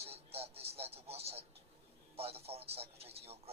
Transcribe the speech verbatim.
that this letter was sent by the Foreign Secretary to your